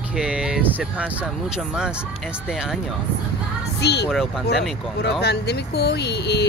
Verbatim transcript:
que se pasa mucho más este año. Sí, por el pandémico, por, por ¿no? Por el pandémico y, y